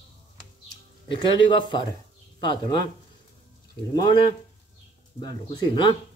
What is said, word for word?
E che le dico a fare? Fatelo, eh? Il limone, bello così, no?